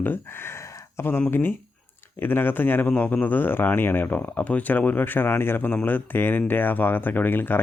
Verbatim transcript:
ഉണ്ട്. അപ്പോൾ നമുക്കിനി ഇതിനകത്ത് ഞാനിപ്പോൾ നോക്കുന്നത് റാണിയാണ് കേട്ടോ. അപ്പോൾ ചില ഒരുപക്ഷെ റാണി ചിലപ്പോൾ നമ്മൾ തേനിൻ്റെ ആ ഭാഗത്തൊക്കെ എവിടെയെങ്കിലും കറ